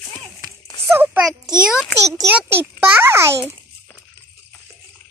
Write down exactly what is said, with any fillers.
Super cutie cutie pie.